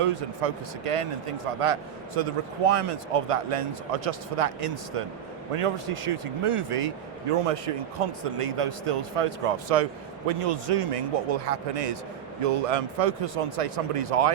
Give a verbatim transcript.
and focus again and things like that. So the requirements of that lens are just for that instant. When you're obviously shooting movie, you're almost shooting constantly those stills photographs. So when you're zooming, what will happen is you'll um, focus on, say, somebody's eye,